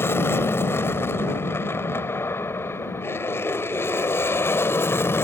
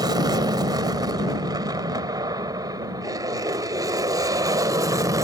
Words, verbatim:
(no speech)